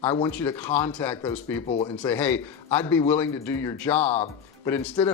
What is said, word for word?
I want you to contact those people and say, hey, I'd be willing to do your job, but instead of